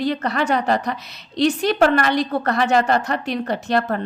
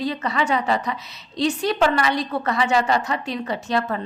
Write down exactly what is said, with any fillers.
ये कहा जाता था। इसी प्रणाली को कहा जाता था तीन कठिया प्रणाली।